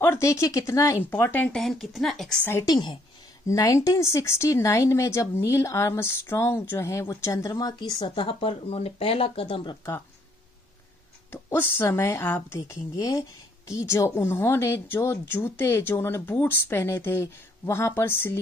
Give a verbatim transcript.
और देखिए कितना इंपॉर्टेंट है, कितना एक्साइटिंग है। नाइनटीन सिक्सटी नाइन में जब नील आर्मस्ट्रॉन्ग जो है वो चंद्रमा की सतह पर उन्होंने पहला कदम रखा, तो उस समय आप देखेंगे कि जो उन्होंने जो जूते जो उन्होंने बूट्स पहने थे वहां पर